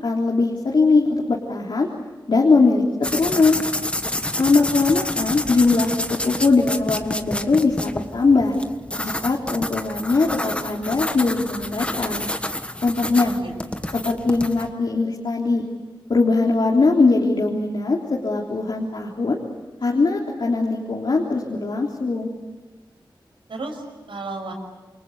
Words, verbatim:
akan lebih sering nih untuk bertahan dan memiliki keturunan. Lama-kelamaan jumlah kupu-kupu dengan warna baru bisa bertambah saat keuntungannya kalau ada milik mendatang. Contohnya, seperti mati Inggris tadi, perubahan warna menjadi dominan setelah puluhan tahun karena tekanan lingkungan terus berlangsung. Terus kalau